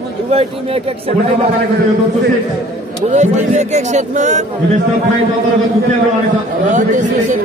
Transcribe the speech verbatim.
Dubai team एक एक सेटमा दुबई टिम एक एक सेटमा